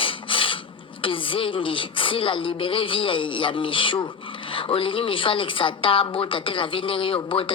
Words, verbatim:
Pizengi si la libéré via ya Michou. Olingi Michou Alexa Tabo tate na venere yo bota